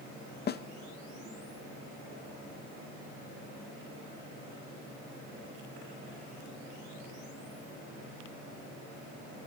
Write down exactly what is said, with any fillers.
(no speech)